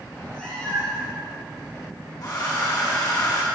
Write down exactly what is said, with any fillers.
(no speech)